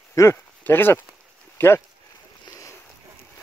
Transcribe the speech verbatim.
Yürü. Gel kızım. Gel.